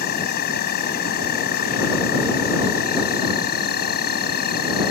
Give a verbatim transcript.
(no speech)